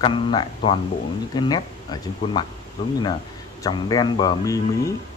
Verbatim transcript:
căn lại toàn bộ những cái nét ở trên khuôn mặt, giống như là tròng đen, bờ mi, mí,